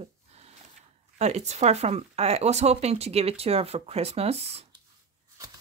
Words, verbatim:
But it's far from, I was hoping to give it to her for Christmas.